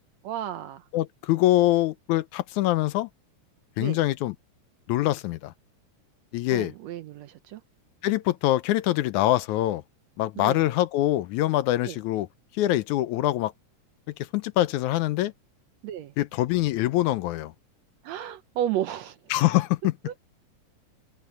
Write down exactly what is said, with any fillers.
와. 어 그거를 탑승하면서 네. 굉장히 좀 놀랐습니다. 어 이게 왜 놀라셨죠? 해리포터 캐릭터들이 나와서 막 네. 말을 하고 "위험하다." 이런 네. 식으로 "피해라." 이쪽으로 오라고 막 이렇게 손짓발짓을 하는데 네. 그게 더빙이 일본어인 거예요. 어머.